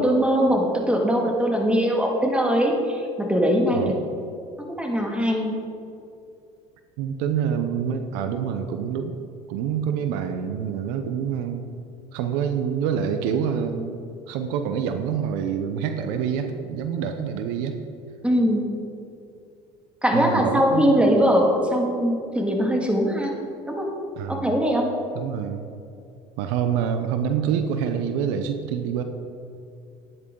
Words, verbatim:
tôi mơ mộng, tôi tưởng đâu là tôi là người yêu ông Tính ơi, mà từ đấy đến nay kiểu Ồ, không có bài nào hay. tính ra mấy ờ đúng rồi, cũng đúng, cũng có mấy bài nhưng mà nó cũng ờ, không có, với lại kiểu ờ, không có còn cái giọng giống bài hát lại Baby á, giống cái đợt cái lại Baby á. Ừ. Cảm giác là sau khi lấy vợ xong thử nghiệm nó hơi xuống ha, đúng không, À, ông thấy vậy không? đúng rồi. Mà hôm ờ, hôm đám cưới của Harry với lại Justin Bieber.